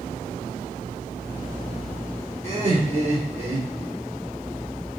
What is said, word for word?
(no speech)